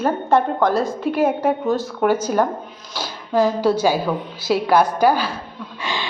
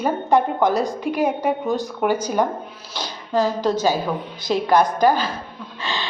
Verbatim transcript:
তারপর কলেজ থেকে একটা ক্রুজ করেছিলাম। তো যাই হোক, সেই কাজটা